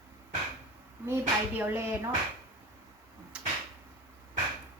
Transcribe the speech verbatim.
มีใบเดียวเลยเนาะ